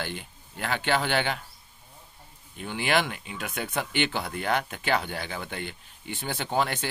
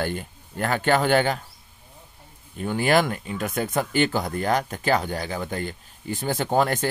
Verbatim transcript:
आइए यहाँ क्या हो जाएगा, यूनियन इंटरसेक्शन ए कह दिया तो क्या हो जाएगा बताइए, इसमें से कौन ऐसे